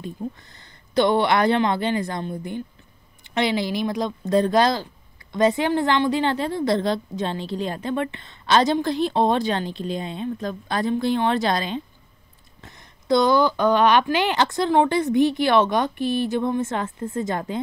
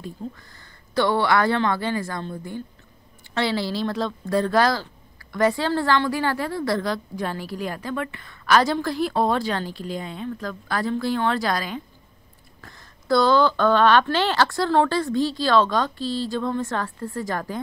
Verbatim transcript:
ठीक हूँ। तो आज हम आ गए निज़ामुद्दीन। अरे नहीं नहीं मतलब दरगाह, वैसे हम निज़ामुद्दीन आते हैं तो दरगाह जाने के लिए आते हैं, बट आज हम कहीं और जाने के लिए आए हैं, मतलब आज हम कहीं और जा रहे हैं। तो आपने अक्सर नोटिस भी किया होगा कि जब हम इस रास्ते से जाते हैं